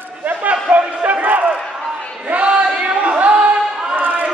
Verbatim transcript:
Step up, Cody, step up!